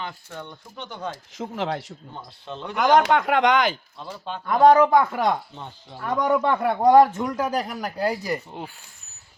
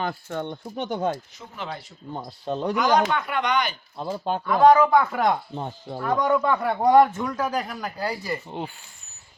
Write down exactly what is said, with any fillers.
মাশাআল্লাহ শুকনো তো ভাই শুকনো ভাই শুকনো মাশাআল্লাহ আবার পাখরা ভাই আবার পাখরা আবারো পাখরা মাশাআল্লাহ আবারো পাখরা গলার ঝুলটা দেখেন না এই যে উফ